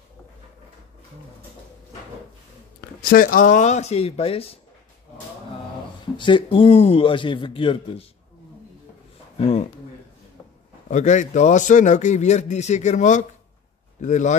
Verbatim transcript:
Sê A as jy by is. Sê oe as jy verkeerd is. Hmm. Ok, daar so, nou kan jy weer die seker maak. Dit hy